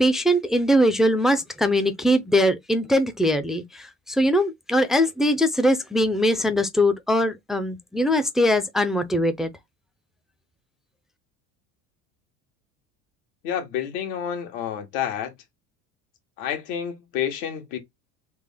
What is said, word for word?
patient individual must communicate their intent clearly. So you know, or else they just risk being misunderstood or um, you know stay as unmotivated. Yeah, building on uh, that, I think patient